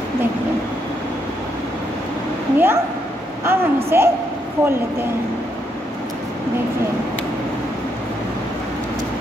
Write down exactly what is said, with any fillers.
देखिए या अब हम इसे खोल लेते हैं। देखिए